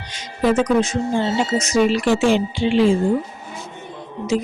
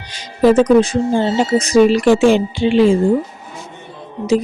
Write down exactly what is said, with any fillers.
ఇక్కడైతే కృష్ణుడు ఉన్నారండి. అక్కడ స్త్రీలకి అయితే ఎంట్రీ లేదు.